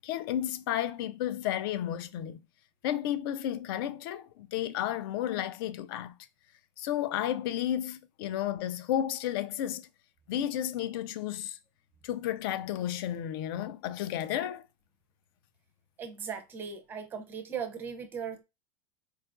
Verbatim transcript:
can inspire people very emotionally. When people feel connected, they are more likely to act. So I believe, you know, this hope still exists. We just need to choose to protect the ocean, you know, uh, together. Exactly. I completely agree with your